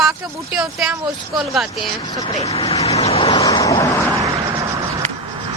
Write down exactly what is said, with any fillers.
के बूटे होते हैं वो उसको लगाते हैं स्प्रे।